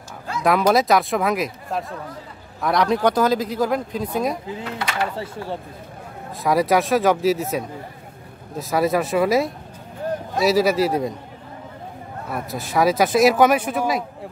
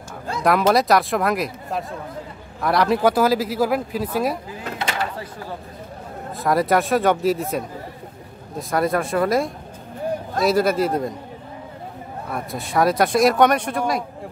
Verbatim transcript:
দাম বলে চারশো ভাঙে চারশো ভাঙে। আর আপনি কত হলে বিক্রি করবেন ফিনিশিংয়ে? সাড়ে চারশো জব দিয়ে দিচ্ছেন, সাড়ে চারশো হলে এই দুটা দিয়ে দেবেন। আচ্ছা সাড়ে চারশো, এর কমের সুযোগ নাই?